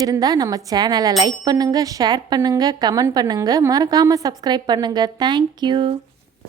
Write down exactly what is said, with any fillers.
இருந்தால் நம்ம சேனலை லைக் பண்ணுங்கள், ஷேர் பண்ணுங்கள், கமெண்ட் பண்ணுங்கள், மறக்காமல் சப்ஸ்கிரைப் பண்ணுங்கள். தேங்க்யூ.